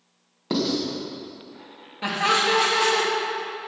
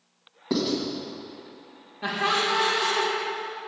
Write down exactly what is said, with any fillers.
(no speech)